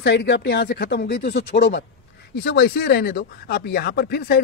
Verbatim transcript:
Side graft यहाँ से खत्म हो गई तो इसको छोड़ो मत, इसे वैसे ही रहने दो। आप यहाँ पर फिर साइड